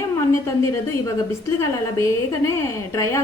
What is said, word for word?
ಮೊನ್ನೆ ತಂದಿರೋದು. ಇವಾಗ ಬಿಸಿಲುಗಾಲ ಬೇಗನೆ ಡ್ರೈ